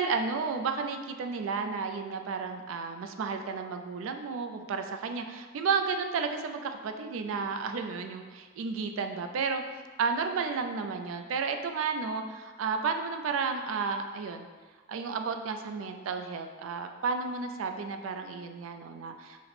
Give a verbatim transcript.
Ano, baka nakikita nila na yun nga parang, ah, mas mahal ka ng magulang mo kumpara sa kanya. May mga gano'n talaga sa magkakapatid, eh, na alam mo yun, yung inggitan ba. Pero, ah, normal lang naman yun. Pero ito nga 'no, ah, paano mo ng parang, ah, ayun, ah, yung about nga sa mental health, ah, paano mo nasabi na parang iyon nga 'no, na